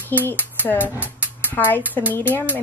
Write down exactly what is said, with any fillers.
heat to high to medium.